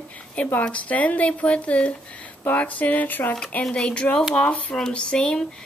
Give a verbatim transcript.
a box. Then they put the box in a truck and they drove off from same